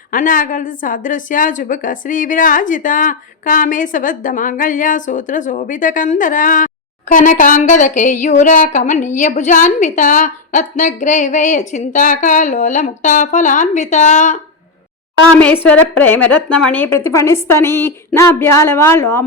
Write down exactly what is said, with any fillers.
అనాగల సాదృశ్య శుభక శ్రీ విరాజిత కామేశబద్ధ మాంగళ్య సూత్ర శోభిత కందర కనకాంగద కేయూర కమనీయ భుజాన్విత రత్నగ్రైవేయ చింతాకలోల ముక్తా ఫలాన్విత కామేశ్వర ప్రేమరత్నమణి ప్రతిఫణిస్తని నాభ్యాలవాలో